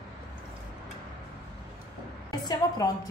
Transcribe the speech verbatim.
E siamo pronti.